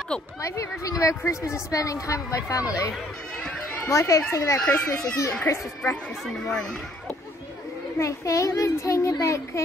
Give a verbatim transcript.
Go. My favorite thing about Christmas is spending time with my family. My favorite thing about Christmas is eating Christmas breakfast in the morning. My favorite thing about Christmas